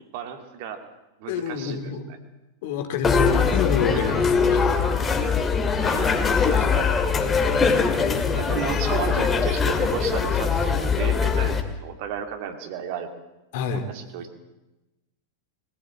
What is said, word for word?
バランスが難え、しいですね。おわかります。はい。どっちも考えなきゃいけないところしかやってないんで、お互いの考えの違いがあるっていうはい。難しい教育